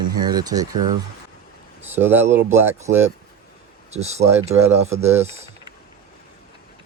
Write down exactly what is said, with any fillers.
in here to take care of. So that little black clip just slides right off of this.